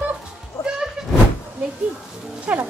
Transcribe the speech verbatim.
Leti, चलो